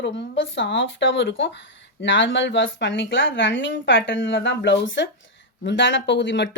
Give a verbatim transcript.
ரொம்ப சாஃப்டாகவும் இருக்கும். நார்மல் வாஷ் பண்ணிக்கலாம். ரன்னிங் பேட்டர்னில் தான் ப்ளவுஸு. முந்தான பகுதி மட்டும்